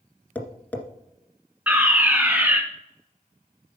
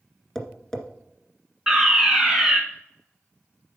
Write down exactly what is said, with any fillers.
(no speech)